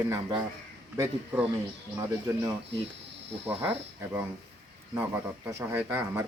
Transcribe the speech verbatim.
আমরা ব্যতিক্রমী ওনাদের জন্য ঈদ উপহার এবং নগদ অর্থ সহায়তা আমার